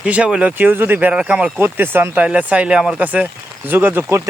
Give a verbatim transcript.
হিসাব হলো কেউ যদি ভেড়ার খামার করতে চান তাহলে চাইলে আমার কাছে যোগাযোগ করতে